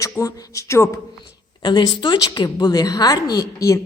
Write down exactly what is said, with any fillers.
щоб листочки були гарні і